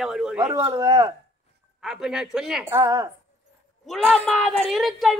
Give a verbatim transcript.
வருவாளுவ அப்ப நான் சொன்னேன் குலமாதர் இருக்க